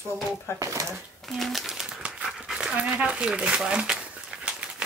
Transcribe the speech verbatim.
One more packet there. Yeah. I'm going to help you with this one.